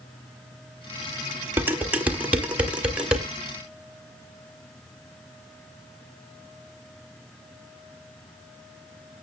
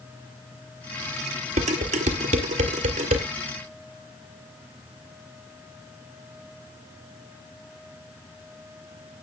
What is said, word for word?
(no speech)